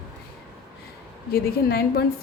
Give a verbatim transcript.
ये देखिए nine point